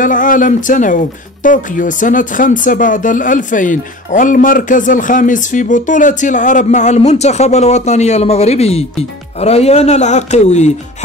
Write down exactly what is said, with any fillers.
العالم تناوب طوكيو سنة خمسة بعد الألفين، والمركز الخامس في بطولة العرب مع المنتخب الوطني المغربي. ريان العقيوي